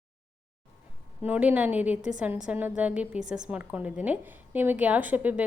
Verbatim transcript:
ನೋಡಿ ನಾನು ಈ ರೀತಿ ಸಣ್ಣ ಸಣ್ಣದಾಗಿ ಪೀಸಸ್ ಮಾಡ್ಕೊಂಡಿದ್ದೀನಿ. ನಿಮಗೆ ಯಾವ ಶೇಪಿಗೆ